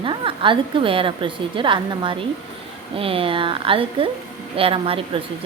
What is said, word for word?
அதுக்கு வேறு ப்ரொசீஜர், அந்த மாதிரி அதுக்கு வேறு மாதிரி ப்ரொசீஜர்.